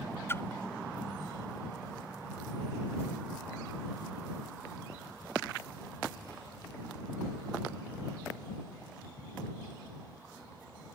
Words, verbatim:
(no speech)